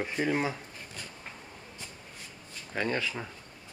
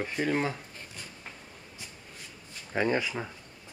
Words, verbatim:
фильма, конечно,